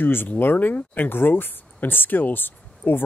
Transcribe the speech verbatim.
choose learning and growth and skills over